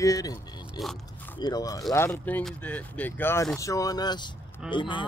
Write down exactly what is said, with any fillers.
and, and, and you know, a lot of things that, that God is showing us. Mm-hmm. Amen.